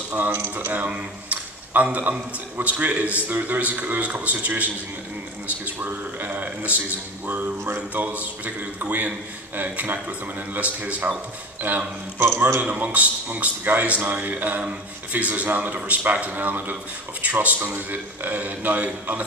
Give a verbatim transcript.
and um, and and what's great is there there is a, there's a couple of situations in, in, in this case where uh, in this season where Merlin does, particularly with Gawain, uh, connect with him and enlist his help. Um, but Merlin, amongst amongst the guys now, um, it feels there's an element of respect and an element of, of trust, and uh, now. And